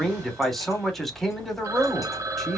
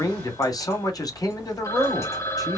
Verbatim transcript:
If I so much as came into the room.